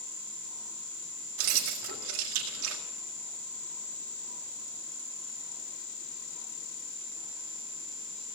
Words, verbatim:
(no speech)